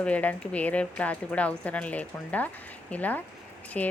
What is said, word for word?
వేయడానికి వేరే క్లాత్ కూడా అవసరం లేకుండా ఇలా షేప్